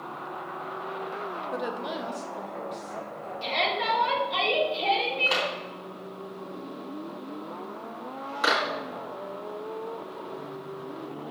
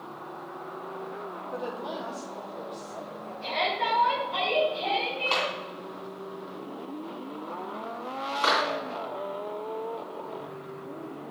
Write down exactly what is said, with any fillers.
But at last, of course. And someone? Are you kidding me?